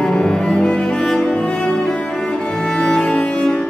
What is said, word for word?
(no speech)